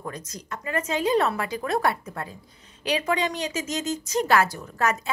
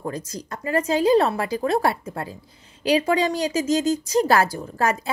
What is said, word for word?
করেছি। আপনারা চাইলে লম্বাটে করেও কাটতে পারেন। এরপরে আমি এতে দিয়ে দিচ্ছি গাজর। গাজ